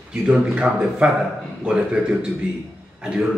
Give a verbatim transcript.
You don't become the father God expects you to be, and you don't